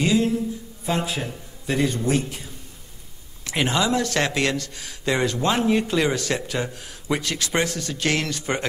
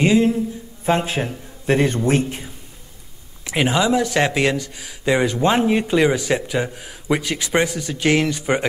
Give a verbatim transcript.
immune function that is weak. In Homo sapiens, there is one nuclear receptor which expresses the genes for